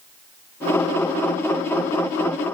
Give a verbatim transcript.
(no speech)